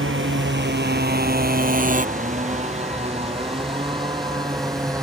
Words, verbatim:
(no speech)